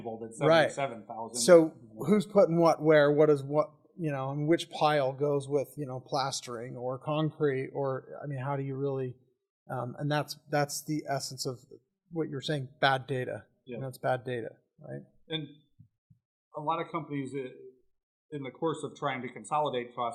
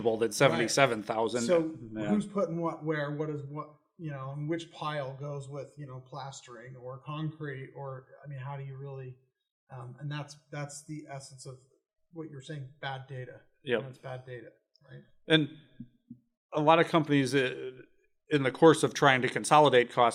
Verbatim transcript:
at seventy-seven thousand. Right. So yeah. Who's putting what where? What is what? You know, and which pile goes with, you know, plastering or concrete, or I mean, how do you really? Um, and that's that's the essence of what you're saying. Bad data. Yeah, you know, it's bad data, right? And a lot of companies, in the course of trying to consolidate costs,